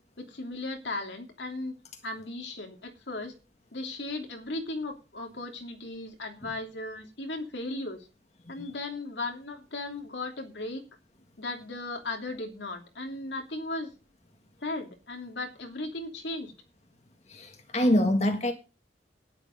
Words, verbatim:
with similar talent and ambition. At first, they shared everything op- opportunities, advisors, even failures. And then one of them got a break that the other did not. And nothing was said, and but everything changed. I know that kind